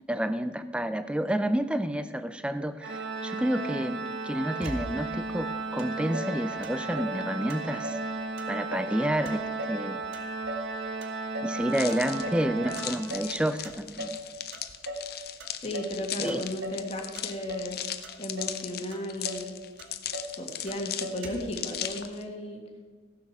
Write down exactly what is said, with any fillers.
herramientas para, pero herramientas venía desarrollando. Yo creo que quienes no tienen diagnóstico compensan y desarrollan herramientas para paliar este, y seguir adelante de una forma maravillosa también. Sí, creo que con un desgaste emocional, social, psicológico, todo